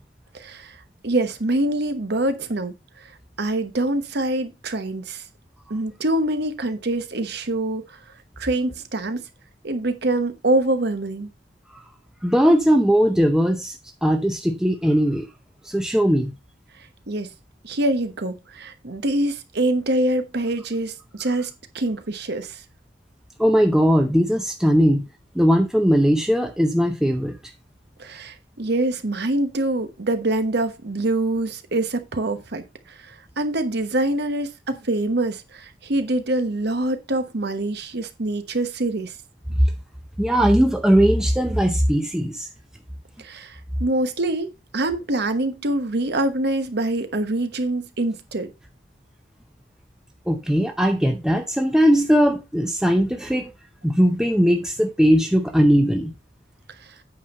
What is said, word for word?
Yes, mainly birds now. I downside trains. Mm, Too many countries issue train stamps. It became overwhelming. Birds are more diverse artistically anyway. So show me. Yes, here you go. This entire page is just kingfishers. Oh my god, these are stunning. The one from Malaysia is my favorite. Yes, mine too. The blend of blues is a perfect. And the designer is a famous. He did a lot of malicious nature series. Yeah, you've arranged them by species. Mostly, I'm planning to reorganize by uh, regions instead. Okay, I get that. Sometimes the scientific grouping makes the page look uneven.